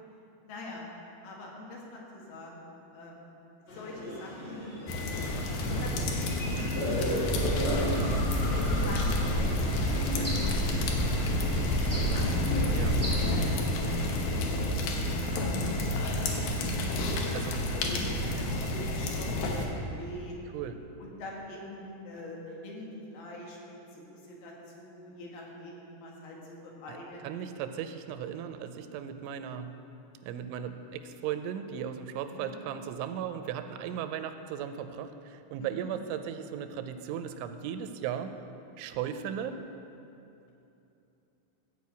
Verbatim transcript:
Na ja, aber um das mal zu sagen, ähm, solche Sachen Cool. und dann eben, äh, Rindfleisch mit Soße dazu, je nachdem, was halt so Ich bereitet kann mich tatsächlich noch erinnern, als ich da mit meiner äh, mit meiner Ex-Freundin, die aus'm Schwarzwald kam, zusammen war und wir hatten einmal Weihnachten zusammen verbracht. Und bei ihr war's tatsächlich so 'ne Tradition, es gab jedes Jahr Scheufälle